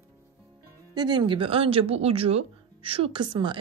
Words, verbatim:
Dediğim gibi önce bu ucu şu kısma